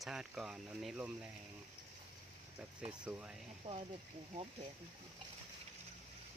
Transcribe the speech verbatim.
ชาติก่อนตอนนี้ลมแรงแบบสวยๆพอเด็ดปูหอมแผล